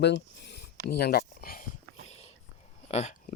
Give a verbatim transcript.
เบิ้งนี่ยังดอกอ่ะ